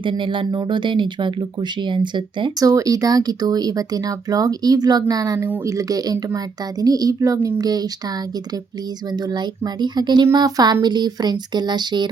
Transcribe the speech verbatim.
ಇದನ್ನೆಲ್ಲ ನೋಡೋದೇ ನಿಜವಾಗ್ಲೂ ಖುಷಿ ಅನ್ಸುತ್ತೆ. ಸೊ ಇದಾಗಿತ್ತು ಇವತ್ತಿನ ವ್ಲಾಗ್. ಈ ವ್ಲಾಗ್ನ ನಾನು ಇಲ್ಲಿಗೆ ಎಂಡ್ ಮಾಡ್ತಾ ಇದ್ದೀನಿ. ಈ ವ್ಲಾಗ್ ನಿಮಗೆ ಇಷ್ಟ ಆಗಿದ್ರೆ ಪ್ಲೀಸ್ ಒಂದು ಲೈಕ್ ಮಾಡಿ, ಹಾಗೆ ನಿಮ್ಮ ಫ್ಯಾಮಿಲಿ ಫ್ರೆಂಡ್ಸ್ಗೆಲ್ಲ ಶೇರ್